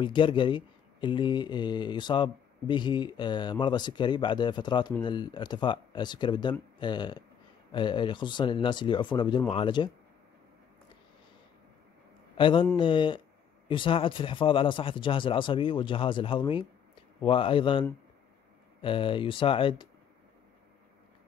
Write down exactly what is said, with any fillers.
الجرجري اللي يصاب به مرضى السكري بعد فترات من الارتفاع السكري بالدم، خصوصا الناس اللي يعفون بدون معالجة. أيضا يساعد في الحفاظ على صحة الجهاز العصبي والجهاز الهضمي، وأيضا يساعد